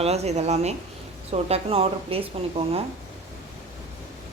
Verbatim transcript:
Colours இதெல்லாமே. So டக்குன்னு order place பண்ணிக்கோங்க.